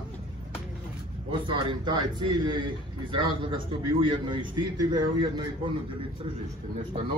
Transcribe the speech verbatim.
ostvarim taj cilj iz razloga što bi ujedno i štitili, a ujedno i ponudili tržište, nešto novo.